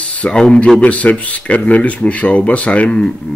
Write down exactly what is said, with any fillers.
აუმჯობესებს კერნელის მუშაობას აი